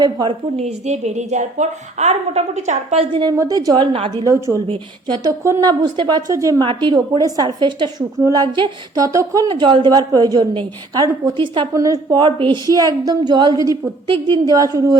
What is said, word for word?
ভরপুর নিচ দিয়ে বেরিয়ে যাওয়ার পর আর মোটামুটি চার পাঁচ দিনের মধ্যে জল না দিলেও চলবে। যতক্ষণ না বুঝতে পারছো যে মাটির ওপরে সারফেসটা শুকনো লাগছে ততক্ষণ জল দেওয়ার প্রয়োজন নেই, কারণ প্রতিস্থাপনের পর বেশি একদম জল যদি প্রত্যেক দিন দেওয়া শুরু